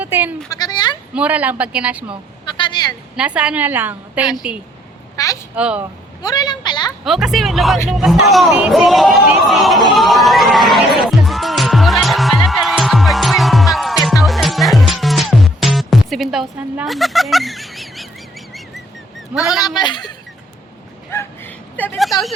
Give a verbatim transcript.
ten. Magkano yan? Mura lang pag kinash mo. Magkano yan? Nasa ano na lang, twenty. Cash? Oo. Mura lang pala? Oo, kasi lumabas na ako busy. Busy. Mura lang pala, pero yung afford ko yung pang ten thousand lang. seven thousand lang. Mura lang pala. seven thousand.